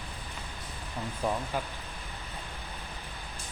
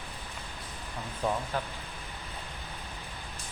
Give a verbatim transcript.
ฝั่งสองครับ